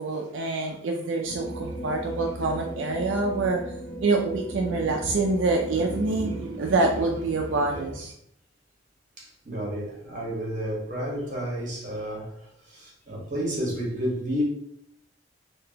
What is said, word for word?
And if there's a comfortable common area where you know we can relax in the evening, that would be a bonus. Got it. I will uh, prioritize uh, uh, places with good view